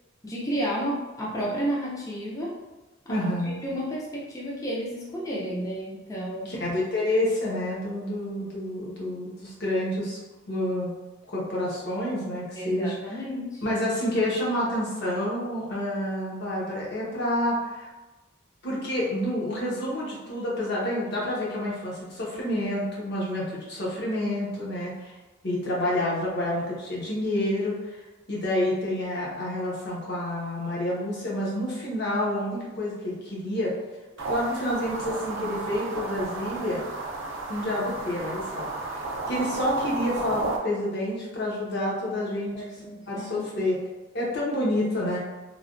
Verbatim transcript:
De criar uma a própria narrativa, a partir Aham. de uma perspectiva que eles escolherem, né, então Que é do interesse, né, do do do do dos grandes, hã, corporações, né, que seja. Exatamente. Mas, assim, que eu ia chamar atenção, hã, Bárbara, é pra porque no o resumo de tudo, apesar da dá pra ver que é uma infância de sofrimento, uma juventude de sofrimento, né, e trabalhava, trabalhava porque tinha dinheiro, e daí tem a a relação com a Maria Lúcia, mas no final a única coisa que ele queria lá no finalzinho diz assim que ele veio pra Brasília com um diabo ter, olha só. Que ele só queria falar com o presidente pra ajudar toda a gente que s a Exatamente. sofrer. É tão bonito, né.